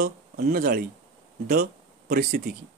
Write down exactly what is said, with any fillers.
अन्नजाळी, ड परिस्थितिकी।